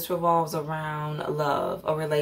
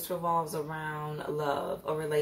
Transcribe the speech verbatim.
revolves around love, a relationship.